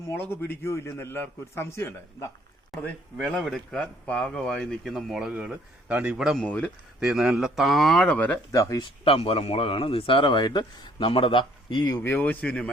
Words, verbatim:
മുളക് പിടിക്കുകയോ ഇല്ലെന്ന് എല്ലാവർക്കും ഒരു സംശയം ഉണ്ടായിരുന്നു. അതെ, വിളവെടുക്കാൻ പാകമായി നിൽക്കുന്ന മുളകുകൾ താണ്ട് ഇവിടെ മുതൽ നല്ല താഴെ വരെ ഇഷ്ടം പോലെ മുളകാണ്. നിസ്സാരമായിട്ട് നമ്മുടെ ദാ ഈ ഉപയോഗിച്ചു